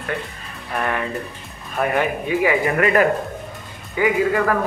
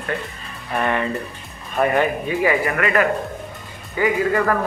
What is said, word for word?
and hi हाय ये क्या है जनरेटर ये गिर कर